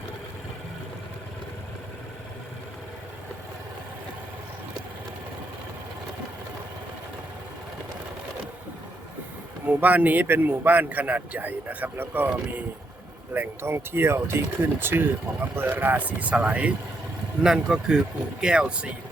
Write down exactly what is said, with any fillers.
หมู่บ้านนี้เป็นหมู่บ้านขนาดใหญ่นะครับแล้วก็มีแหล่งท่องเที่ยวที่ขึ้นชื่อของอำเภอราศีสไลยนั่นก็คือกู่แก้วสี่